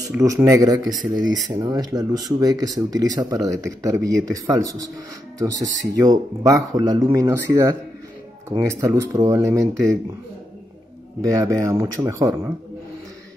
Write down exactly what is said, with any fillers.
luz negra que se le dice, ¿no? Es la luz U V que se utiliza para detectar billetes falsos. Entonces, si yo bajo la luminosidad, con esta luz probablemente vea, vea mucho mejor, ¿no?